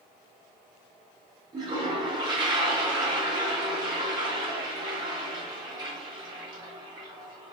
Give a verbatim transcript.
(no speech)